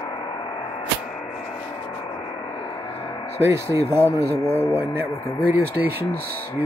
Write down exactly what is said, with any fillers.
Space, the Evolvement is a worldwide network of radio stations